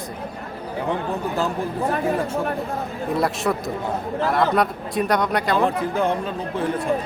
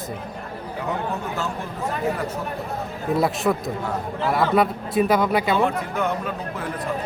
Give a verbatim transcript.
এখন পর্যন্ত দাম বলতেছে তিন লাখ সত্তর তিন লাখ সত্তর আর আপনার চিন্তা ভাবনা কেমন? চিন্তা ভাবনা নব্বই হলে ছাড়বে।